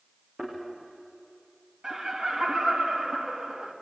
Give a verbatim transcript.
(no speech)